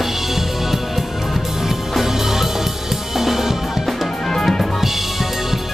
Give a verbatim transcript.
(no speech)